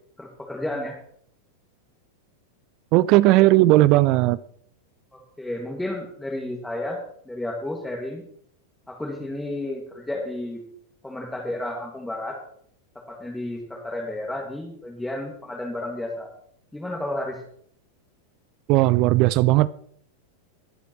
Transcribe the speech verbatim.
pekerjaan ya. Oke Kak Heri, boleh banget. Oke, mungkin dari saya, dari aku sharing. Aku di sini kerja di pemerintah daerah Lampung Barat, tepatnya di sekretariat daerah di bagian pengadaan barang jasa. Gimana kalau Haris? Wah, luar biasa banget.